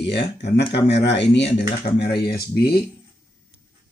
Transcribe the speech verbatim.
ya, karena kamera ini adalah kamera U S B.